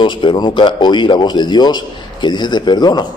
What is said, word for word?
pero nunca oí la voz de Dios que dice te perdono.